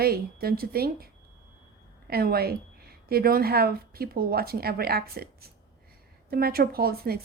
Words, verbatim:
Hey, don't you think? Anyway, they don't have people watching every exit. The Metropolitan